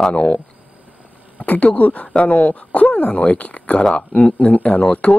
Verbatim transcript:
あの、結局、あの、桑名の駅から、んあの、京